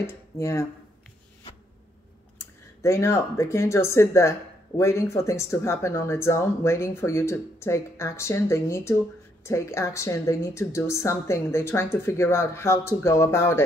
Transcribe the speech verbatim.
Yeah. They know. They can't just sit there waiting for things to happen on its own, waiting for you to take action. They need to take action. They need to do something. They're trying to figure out how to go about it.